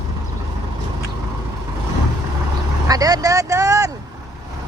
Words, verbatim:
อ่ะเดินเดินเดิน